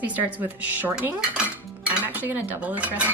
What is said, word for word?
He starts with shortening. I'm actually gonna double this recipe